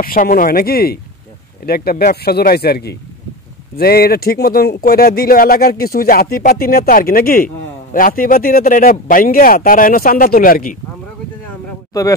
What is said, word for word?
ব্যবসা মনে হয় নাকি? এটা একটা ব্যবসা জোড়াইছে আর কি, যে এটা ঠিক মতন কইরা দিল এলাকার কিছু যে আতিপাতি নেতা আর কি নাকি, আতিপাতি নেতারা এটা বাইঙ্গা তারা এনে চান্দা তোলে আর কি। তবে